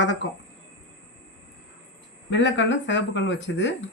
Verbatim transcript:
வதக்கம். வெள்ளைக்கல் சிவப்பு கல் வச்சது